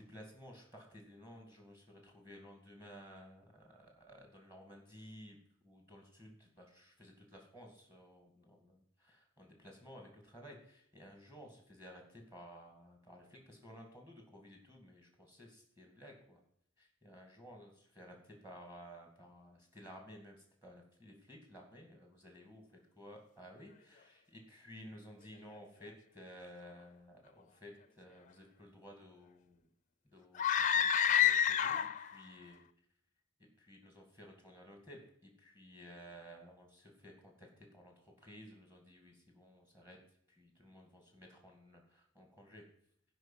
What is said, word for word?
déplacement, je partais de Nantes, je me suis retrouvé le lendemain euh, dans la Normandie ou dans le sud. Bah, je faisais toute la France en, en- en déplacement avec le travail. Et un jour, on se faisait arrêter par, par les flics parce qu'on a entendu de Covid et tout, mais je pensais que c'était une blague, quoi. Et un jour, on se fait arrêter par, euh, par c'était l'armée, même, c'était pas les flics, l'armée. Euh, Vous allez où? Vous faites quoi? Ah oui. Et puis, ils nous ont dit non, en fait, euh, en fait, euh, vous n'avez plus le droit de, de sortir de chez vous. Et puis, et puis, ils nous ont fait retourner à l'hôtel. Et puis, euh, on se fait contacter par l'entreprise. Ils nous ont dit oui, c'est bon, on s'arrête. Et puis, tout le monde va se mettre en, en congé.